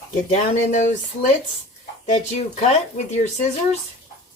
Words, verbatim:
Get down in those slits that you cut with your scissors.